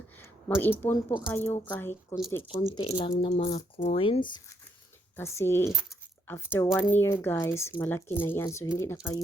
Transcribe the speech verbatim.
Mag-ipon po kayo kahit konti-konti lang ng mga coins. Kasi after one year guys, malaki na yan. So hindi na kayo